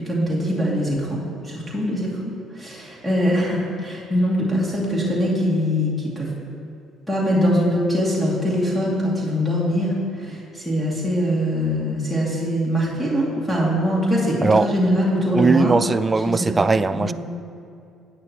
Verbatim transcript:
Comme tu as dit, bah, les écrans, surtout les écrans. Euh, le nombre de personnes que je connais qui ne peuvent pas mettre dans une autre pièce leur téléphone quand ils vont dormir, c'est assez, euh, c'est assez marqué, non? Enfin, moi, en tout cas, c'est ultra Alors, général autour de oui, moi. non, c'est, moi, moi c'est pareil. hein. Moi, je